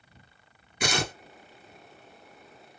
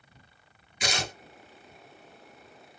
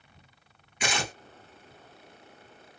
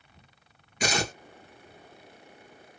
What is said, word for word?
(no speech)